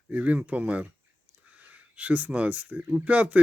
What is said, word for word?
і він помер. шістнадцятий. У п'ятий